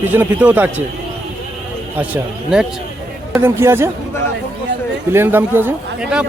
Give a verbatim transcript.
পিছনে ফিতেও থাকছে। আচ্ছা নেক্সট কি আছে? প্লেনের দাম কি আছে? এটা